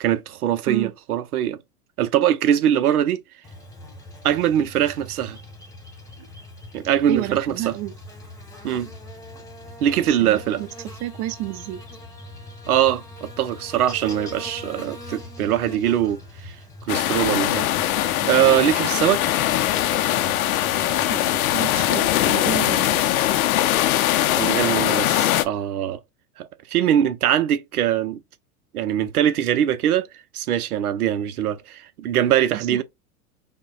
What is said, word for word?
كانت خرافية، إمم. خرافية. الطبقة الكريسبي اللي برّه دي أجمد من الفراخ نفسها. يعني أجمد من أيوه، أنا الفراخ باحبها نفسها. أوي. إمم. ليكِ في ال في ال بتصفّيها كويس من الزيت. آه، أتّفق الصراحة عشان ما يبقاش ت الواحد ييجي له كوليسترول والّا حاجة. آآ ليكِ في السمك؟ باحب السمك جدًا، جدًا. آه. ه في من أنتِ عندِك يعني mentality غريبة كده، بس ماشي هنعدّيها مش دلوقتي. الجمبري بالضبط. تحديدًا؟